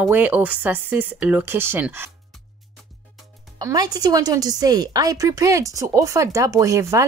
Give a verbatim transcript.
aware of Sasi's location. My Titi went on to say, I prepared to offer double her value